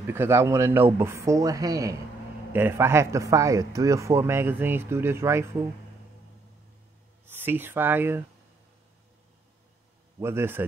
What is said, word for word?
because I want to know beforehand that if I have to fire three or four magazines through this rifle, ceasefire, whether it's a